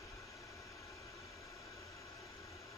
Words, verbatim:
(no speech)